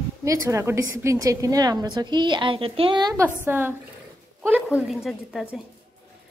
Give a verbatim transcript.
मेरो छोराको डिसिप्लिन चाहिँ यति नै राम्रो छ कि आएर त्यहाँ बस्छ। कसले खोलिदिन्छ जुत्ता चाहिँ?